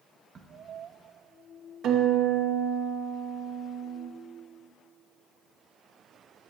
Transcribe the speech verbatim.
(no speech)